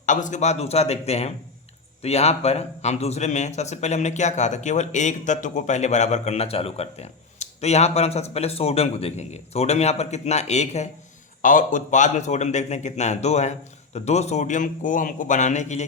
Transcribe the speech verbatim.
अब उसके बाद दूसरा देखते हैं। तो यहाँ पर हम दूसरे में सबसे पहले हमने क्या कहा था, केवल एक तत्व को पहले बराबर करना चालू करते हैं। तो यहाँ पर हम सबसे पहले सोडियम को देखेंगे। सोडियम यहाँ पर कितना, एक है, और उत्पाद में सोडियम देखते हैं कितना है, दो है। तो दो सोडियम को हमको बनाने के लिए